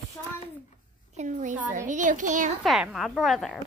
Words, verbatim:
Sean can leave the video cam for my brother.